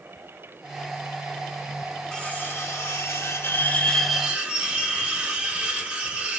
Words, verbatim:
(no speech)